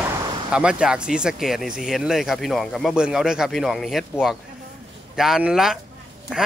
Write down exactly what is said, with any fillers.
ถ้ามาจากศรีสะเกษนี่สิเห็นเลยครับพี่น้องกับมาเบิ่งเอาเด้อครับพี่น้องนี่เฮ็ดปวกจานละ